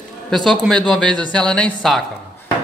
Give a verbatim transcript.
Pessoa com medo de uma vez assim, ela nem saca.